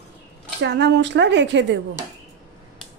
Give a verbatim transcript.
চানা মশলা রেখে দেব।